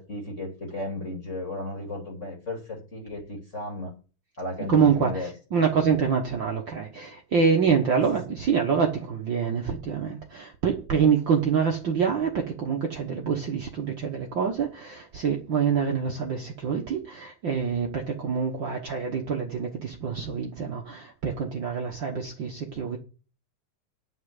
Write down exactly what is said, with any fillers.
certificate, Cambridge, ora non ricordo bene, First Certificate Exam alla Cambridge Comunque, University. una cosa internazionale, ok. E niente, Sì, sì, allora sì. sì, allora ti conviene effettivamente. Per, per ini- continuare a studiare, perché comunque c'è delle borse di studio, c'è delle cose, se vuoi andare nella cyber security, eh, perché comunque c'hai addirittura le aziende che ti sponsorizzano per continuare la cyber sk- security.